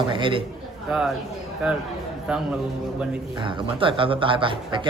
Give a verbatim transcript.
แข่งไงดีก็ก็ต้องเราบนวิธีอ่าก็เหมือนต่อยตามสไตล์ไปไปแก้